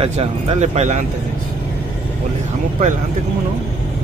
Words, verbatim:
Dale para adelante. O le dejamos para adelante, ¿cómo no?